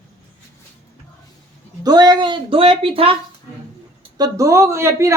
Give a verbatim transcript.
दो ए, दो एपी था तो दो एपी